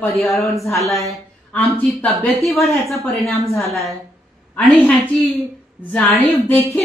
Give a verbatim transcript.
परिवारावर झालाय, आमची तब्येतीवर ह्याचा परिणाम झालाय आणि ह्याची जाणीव देखील